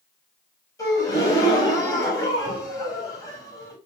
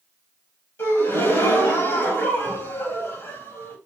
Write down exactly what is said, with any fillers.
(no speech)